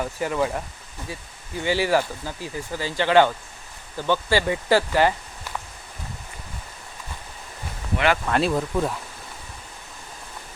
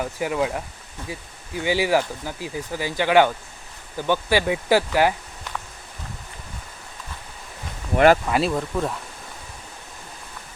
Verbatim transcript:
शेरवड्या म्हणजे ती वेली जातात ना ती थंयसर त्यांच्याकडे आहोत तर बघते भेटतात काय. वळाक पाणी भरपूर हा.